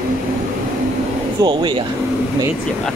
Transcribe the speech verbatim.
座位啊，美景啊。